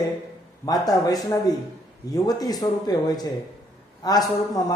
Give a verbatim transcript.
માતા વૈષ્ણવી યુવતી સ્વરૂપે હોય છે. આ સ્વરૂપમાં